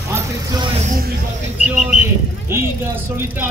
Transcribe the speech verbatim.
Attenzione pubblico, attenzione, in solitario.